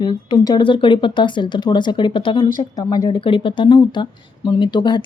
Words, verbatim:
तुमच्याकडे जर कढीपत्ता असेल तर थोडासा कढीपत्ता घालू शकता. माझ्याकडे कढीपत्ता नव्हता म्हणून मी तो घातला.